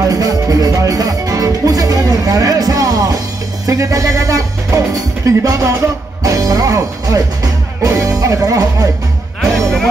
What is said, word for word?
que le valga. Mucha cabeza. Sigue para acá, oh, sigue para abajo, ay, para abajo, ay, uy, ay, para abajo, ay.